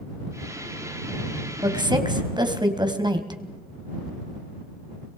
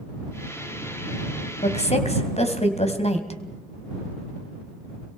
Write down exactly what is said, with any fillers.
Book six, The Sleepless Night.